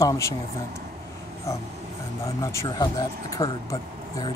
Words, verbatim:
astonishing event. Um, and I'm not sure how that occurred, but there it is.